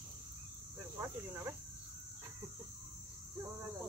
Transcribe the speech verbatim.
Pero fácil de una vez.